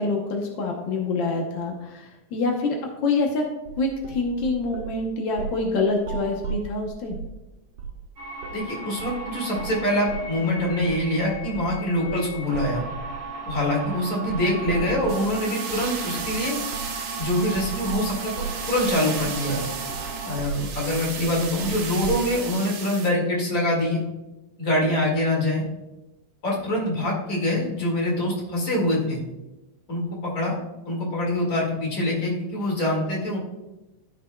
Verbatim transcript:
Locals को आपने बुलाया था, या फिर अ, कोई ऐसा क्विक थिंकिंग मोमेंट या कोई गलत चॉइस भी था उस टाइम? देखिए, उस वक़्त जो सबसे पहला मोमेंट हमने यही लिया कि वहाँ के लोकल्स को बुलाया। हालाँकि वो सब भी देख ले गए और उन्होंने भी तुरंत उसके लिए जो भी रेस्क्यू हो सकता था तुरंत चालू कर दिया। अ, अगर मैं अपनी बात बताऊँ, जो रोडों में उन्होंने तुरंत बैरिकेड्स लगा दिए, गाड़ियाँ आगे ना जाएँ, और तुरंत भाग के गए। जो मेरे दोस्त फँसे हुए थे, उनको पकड़ा, उनको पकड़ के उतार के पीछे लेके, क्योंकि वो जानते थे